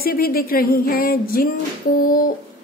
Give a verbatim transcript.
ऐसे भी दिख रही हैं जिनको